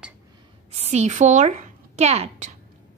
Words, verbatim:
C for cat.